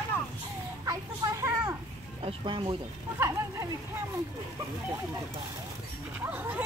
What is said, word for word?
hai mươi hai hai mươi mùi rồi. Có phải mình phải bị kham này.